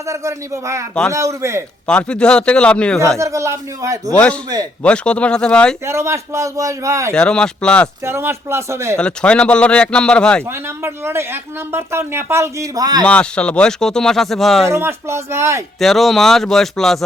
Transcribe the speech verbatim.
হাজার করে নিব ভাই, আর ধুলা উড়বে। পার পিস দুই হাজার টাকা লাভ নিবে ভাই, দুই হাজার করে লাভ নিবে ভাই, ধুলা উড়বে। বয়স কত মাস আছে ভাই? তেরো মাস প্লাস বয়স ভাই, তেরো মাস প্লাস, তেরো মাস প্লাস হবে। তাহলে ছয় নাম্বার লটে এক নাম্বার ভাই, ছয় নাম্বার লটে এক নাম্বার, তাও নেপাল গির ভাই। মাশাআল্লাহ। বয়স কত মাস আছে ভাই? তেরো মাস প্লাস ভাই, তেরো মাস বয়স প্লাস।